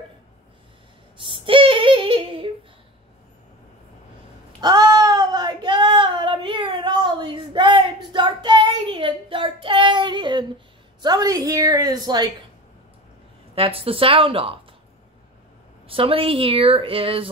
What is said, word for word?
Steve! Oh my God, I'm hearing all these names. D'Artagnan, D'Artagnan. Somebody here is like, that's the sound off. Somebody here is